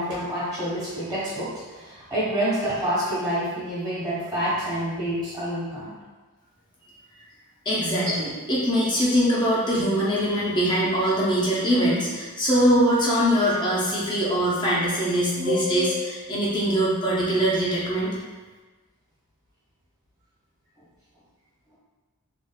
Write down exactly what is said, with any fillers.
from actual history textbooks. It brings the past to life in a way that facts and dates alone can't. Exactly. It makes you think about the human element behind all the major events. So, what's on your uh, sci-fi or fantasy list these days? Anything you'd particularly recommend?